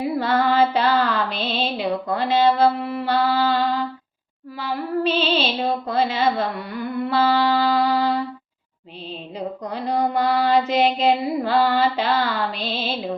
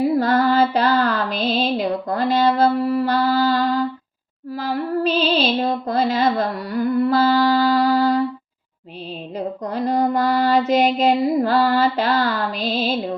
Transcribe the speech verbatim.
మాతా మేలుకొనవమ్మా మమ్మేలుకొనవమ్మా మేలుకొను మా జగన్మాతా మేలు